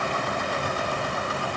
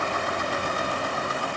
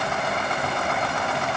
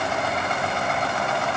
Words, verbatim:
(no speech)